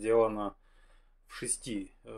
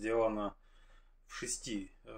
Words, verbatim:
сделано в шести